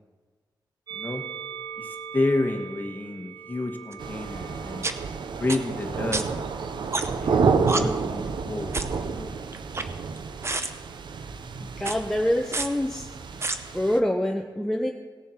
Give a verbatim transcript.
you know, staring in huge containers and breathing the dust in cold. God, that really sounds brutal and really